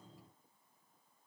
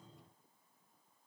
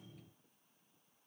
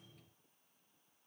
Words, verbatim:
(no speech)